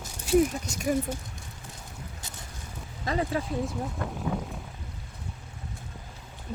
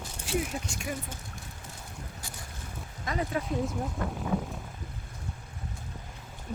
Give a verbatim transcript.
Jakieś kręcą. Ale trafiliśmy.